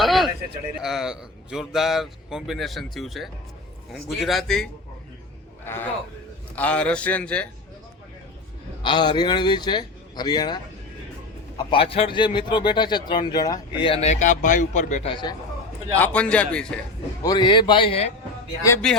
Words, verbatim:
જોરદાર કોમ્બિનેશન થયું છે. હું ગુજરાતી, આ રશિયન છે, આ હરિયાણવી છે, હરિયાણા. આ પાછળ જે મિત્રો બેઠા છે ત્રણ જણા એ, અને એક આ ભાઈ ઉપર બેઠા છે, આ પંજાબી છે, और ये भाई है ये बिहार.